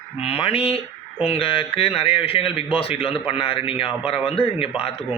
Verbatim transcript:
மணி உங்களுக்கு நிறைய விஷயங்கள் பிக் பாஸ் வீட்டில் வந்து பண்ணார். நீங்கள் அவரை வந்து நீங்கள் பார்த்துக்கோங்க.